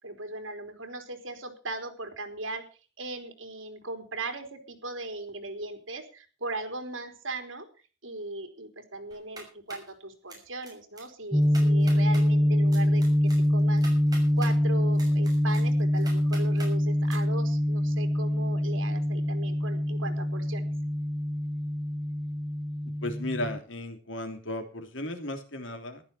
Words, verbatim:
Pero, pues, bueno, a lo mejor no sé si has optado por cambiar en en comprar ese tipo de ingredientes por algo más sano y y, pues, también en en cuanto a tus porciones, ¿no? Si si realmente en lugar de que te comas cuatro, eh, panes, pues, a lo mejor los reduces a dos, no sé cómo le hagas ahí también con en cuanto a porciones. Pues mira, en cuanto a porciones, más que nada,